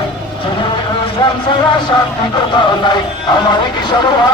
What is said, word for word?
শান্তি কোথাও নাই, আমার কি সব